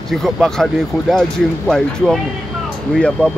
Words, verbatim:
Jiko bakade ko daji nkwa ituomo we ya baba